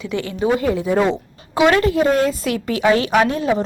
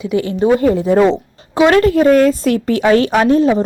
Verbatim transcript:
ನಡೆಯುತ್ತಿದೆ ಎಂದು ಹೇಳಿದರು. ಕೊರಟಗೆರೆ ಸಿಪಿಐ ಅನಿಲ್ ಅವರು